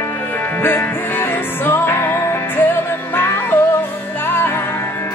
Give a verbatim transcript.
With his song telling my